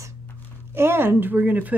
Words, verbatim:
And we're going to put